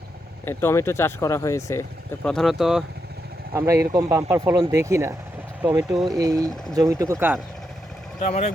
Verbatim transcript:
Tomato চাষ করা হয়েছে। তো প্রধানত আমরা এরকম বাম্পার ফলন দেখি না। টমেটো এই জমিটুকু কার? এটা আমার